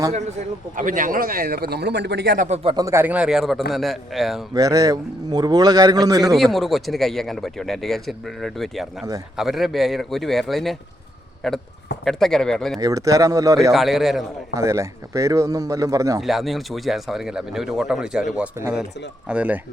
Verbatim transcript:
അപ്പം ഞങ്ങൾ നമ്മൾ വണ്ടി പണിക്കാണ്ട് അപ്പം പെട്ടെന്ന് കാര്യങ്ങൾ അറിയാതെ പെട്ടെന്ന് തന്നെ വേറെ മുറിവുകളോ കാര്യങ്ങളൊന്നും ഇല്ല. ചെറിയ മുറിവ് കൊച്ചിന് കൈയാക്കാണ്ട് പറ്റിയുണ്ട്. എൻ്റെ കഴിച്ച് ബ്ലഡ് പറ്റിയായിരുന്നു. അവരുടെ ഒരു വിരലിന് എടുത്തക്കര വിരലിന് എവിടുത്തുകാരാന്ന് വല്ലതും അറിയാം. കാളികറുകാരാണ്. അതെ അല്ലേ? പേര് ഒന്നും വല്ലതും പറഞ്ഞോ? ഇല്ല, അത് നിങ്ങൾ ചോദിച്ചാൽ സൗകര്യമില്ല. പിന്നെ ഒരു ഓട്ടം വിളിച്ചാൽ ഒരു ഹോസ്പിറ്റലിൽ. അതെ അല്ലേ?